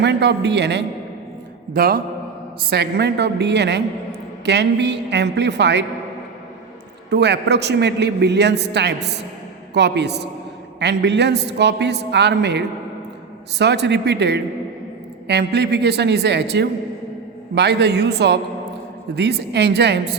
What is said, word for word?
segment of D N A, the segment of D N A can be amplified to approximately billions types copies, and billions copies are made. Such repeated amplification is achieved by the use of these enzymes